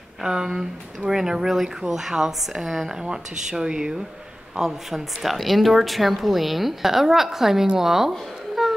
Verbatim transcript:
Um, we're in a really cool house and I want to show you all the fun stuff. Indoor trampoline, a rock climbing wall,